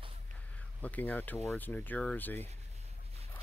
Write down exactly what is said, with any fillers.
looking out towards New Jersey.